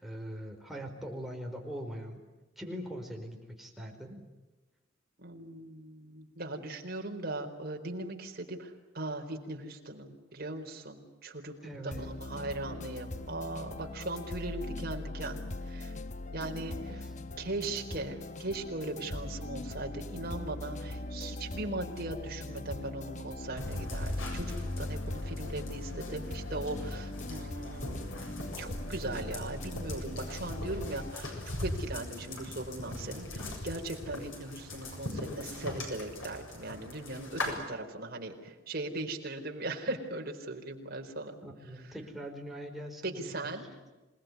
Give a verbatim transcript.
Eee, hayatta olan ya da olmayan kimin konserine gitmek isterdin? Imm, daha düşünüyorum da, eee, dinlemek istediğim A, Whitney Houston'ın biliyor musun? Çocukluktan Evet. ona hayranıyım. A, bak şu an tüylerim diken diken. Yani keşke, keşke öyle bir şansım olsaydı. İnan bana hiçbir maddiyat düşünmeden ben onun konserine giderdim. Çocukluktan hep onun filmlerini izledim. İşte o çok güzel ya. Bilmiyorum bak şu an diyorum ya çok etkilendim şimdi bu sorundan senin. Gerçekten Whitney Houston'un konserine seve seve giderdim. Yani dünyanın öteki tarafına hani şeyi değiştirirdim yani öyle söyleyeyim ben sana. Tekrar dünyaya gelse Peki sen?